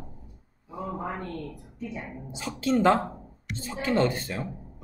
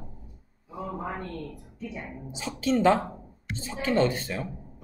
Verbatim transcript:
더 많이 섞이지 않는다. 섞인다? 섞인다 어디 있어요?